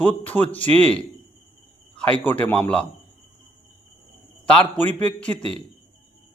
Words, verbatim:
তথ্য চেয়ে হাইকোর্টে মামলা, তার পরিপ্রেক্ষিতে